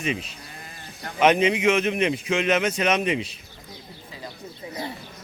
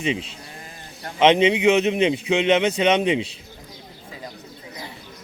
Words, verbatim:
demiş. Tamam. Annemi gördüm demiş. Köylülerime selam demiş.